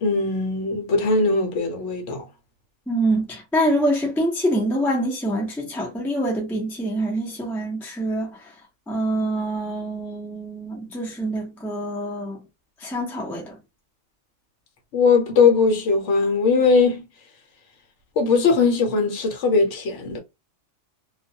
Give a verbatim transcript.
嗯，不太能有别的味道。嗯，那如果是冰淇淋的话，你喜欢吃巧克力味的冰淇淋，还是喜欢吃，嗯，就是那个香草味的？我都不喜欢，我因为我不是很喜欢吃特别甜的。